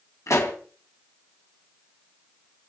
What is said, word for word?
(no speech)